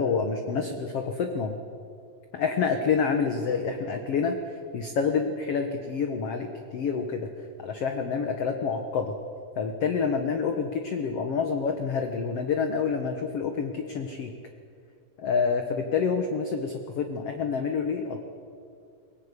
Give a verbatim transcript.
هو مش مناسب لثقافتنا. احنا اكلنا عامل ازاي؟ احنا اكلنا بيستخدم حلل كتير ومعالق كتير وكده، علشان احنا بنعمل اكلات معقده، فبالتالي لما بنعمل اوبن كيتشن بيبقى معظم الوقت مهرجل، ونادرا قوي لما نشوف الاوبن كيتشن شيك. آه فبالتالي هو مش مناسب لثقافتنا. احنا بنعمله ليه؟